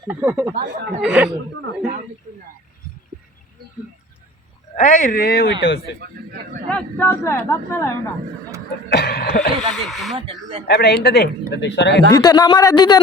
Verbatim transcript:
এই রে ওইটা হচ্ছে দিতে না মারে দিতে